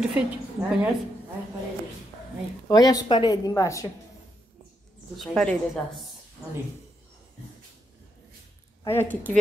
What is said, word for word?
Grafite, não conhece? Olha as paredes. Aí. Olha as paredes embaixo. As paredes. Ali. Olha aqui, que